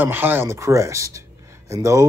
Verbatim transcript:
I'm high on the crest, and those